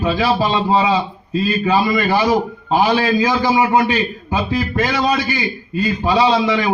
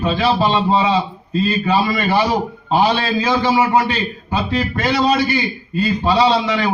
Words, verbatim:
ప్రజాపాలన ద్వారా ఈ గ్రామమే కాదు ఆలయ నియోజకంలో ఉన్నటువంటి ప్రతి పేదవాడికి ఈ ఫలాలందనే